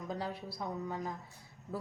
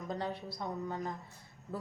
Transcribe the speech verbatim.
બનાવશું સાઉન્ડમાંના